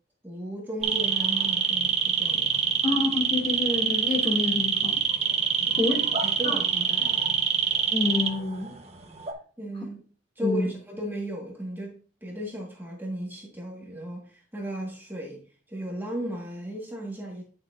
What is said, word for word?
五中间然后这样哦，对对对对对，那种也很好。五这种好的。嗯嗯，周围什么都没有，可能就别的小船儿跟你一起钓鱼，然后那个水就有浪嘛，哎上一下也